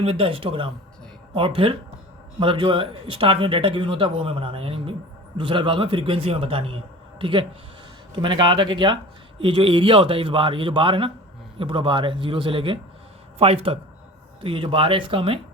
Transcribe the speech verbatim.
With the histogram, और फिर मतलब जो स्टार्ट में डाटा गिवन होता है वो हमें बनाना है, यानी दूसरा बात में फ्रीक्वेंसी में बतानी है। ठीक है, तो मैंने कहा था कि क्या ये जो एरिया होता है इस बार, ये जो बार है ना, ये पूरा बार है जीरो से लेके फाइव तक, तो ये जो बार है इसका हमें